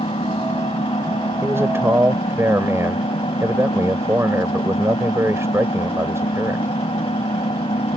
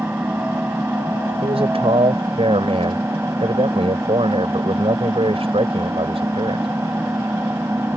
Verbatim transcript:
He was a tall, fair man, evidently a foreigner, but with nothing very striking about his appearance.